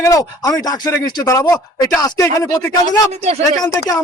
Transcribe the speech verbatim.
গেলেও আমি ডাকসুর এগেইনস্টে দাঁড়াবো, এটা আজকে এখানে প্রতিজ্ঞা নিলাম। এখান থেকে